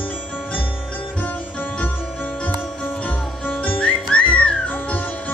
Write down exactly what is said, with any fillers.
(no speech)